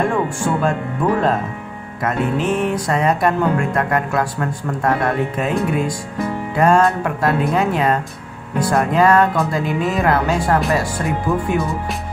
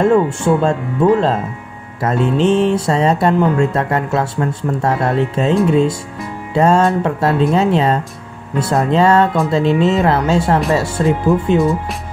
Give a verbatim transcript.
Halo Sobat Bola, kali ini saya akan memberitakan klasemen sementara Liga Inggris dan pertandingannya. Misalnya konten ini ramai sampai seribu view,